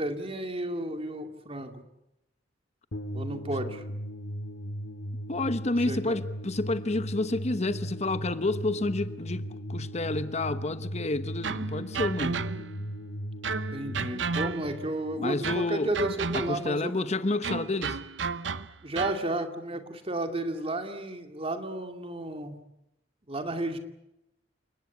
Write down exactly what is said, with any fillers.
Galinha e o, e o frango. Ou não pode? Pode também, você pode, você pode pedir o que você quiser. Se você falar, eu quero duas porções de, de costela e tal, pode ser o quê? Tudo, pode ser, mano. Entendi. Bom, é que eu. Mas o, a costela é boa. Já comeu a costela deles? Já, já. Comi a costela deles lá, em, lá no, no. Lá na região.